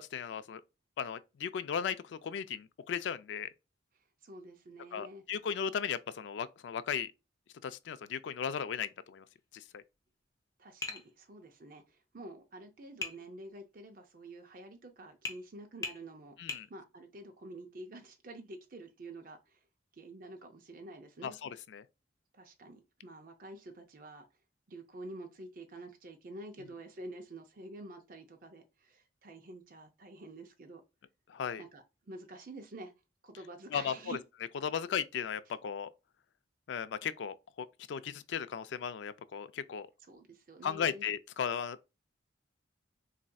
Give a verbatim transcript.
っていうのは、その、あの、流行に乗らないと、そのコミュニティに遅れちゃうんで、そうですなんか、ね。流行に乗るためにやっぱその、わその若い人たちっていうのは、その流行に乗らざるを得ないんだと思いますよ、実際。確かにそうですね。もうある程度年齢がいってれば、そういう流行りとか気にしなくなるのも、うん。まあ、ある程度コミュニティがしっかりできてるっていうのが原因なのかもしれないですま、ね。そうですね。確かに。まあ、若い人たちは流行にもついていかなくちゃいけないうん。けど、エスエヌエス の制限もあったりとかで、大変っちゃ大変ですけど、うはい。なんか難しいですね、言葉遣まあまあ、そうですい。ね。言葉遣いっていうのはやっぱこう、うん、ま、結構、こう、人を傷つける可能性もあるので、やっぱこう、結構そうですよ考えね。て使わ